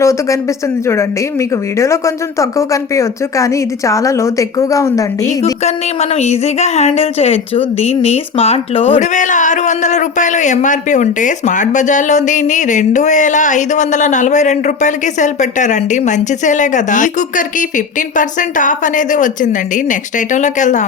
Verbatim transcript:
లోతు కనిపిస్తుంది చూడండి. మీకు వీడియోలో కొంచెం తక్కువ కనిపించవచ్చు, కానీ ఇది చాలా లోతు ఎక్కువగా ఉందండి. ఈ కుక్కర్ ని మనం ఈజీగా హ్యాండిల్ చేయొచ్చు. దీన్ని స్మార్ట్ లో మూడు వేల ఆరు వందల రూపాయలు ఎంఆర్పి ఉంటే స్మార్ట్ బజార్ లో దీన్ని రెండు వేల ఐదు వందల నలభై రెండు రూపాయలకి సేల్ పెట్టారండి. మంచి సేలే కదా. ఈ కుక్కర్ కి ఫిఫ్టీన్ పర్సెంట్ ఆఫ్ అనేది వచ్చిందండి. నెక్స్ట్ ఐటమ్ లోకి వెళ్దాం.